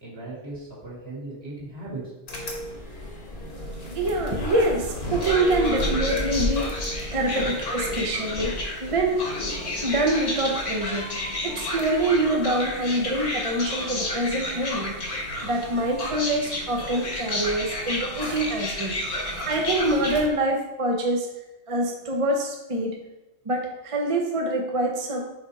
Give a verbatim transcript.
in relatives support healthier eating habits. Yeah, yes, cooking can definitely be therapeutic, especially when done without pressure. It slowly you down and bring attention to the present moment. That mindfulness often carries into cooking as well. I think modern life urges us towards speed, but healthy food requires some